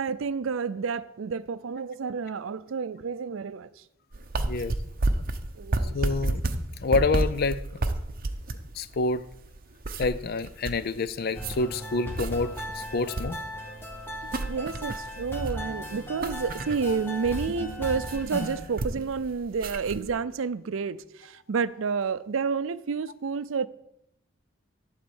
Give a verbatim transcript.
I think uh, their their performances are uh, also increasing very much. Yes. So, what about like sport, like uh, and education? Like, should school promote sports more? Yes, it's true, and because see, many uh, schools are just focusing on the exams and grades, but uh, there are only few schools uh,